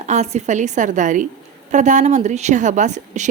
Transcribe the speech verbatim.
ആസിഫ് അലി സർദാരി, പ്രധാനമന്ത്രി ഷഹബാസ്